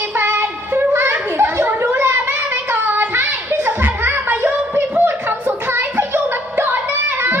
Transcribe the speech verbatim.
แฟนพี่ว่าผิดนะอยู่ดูแลแม่ไปก่อนใช่ที่สำคัญห้ามมายุ่งพี่พูดคำสุดท้ายถ้ายุ่งแล้วโดนแน่นะ